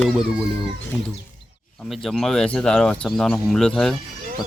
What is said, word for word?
એવું બધું બોલે એવું ઊંધું. અમે જમવા બેસે તારો અચમદાનો હુમલો થયો,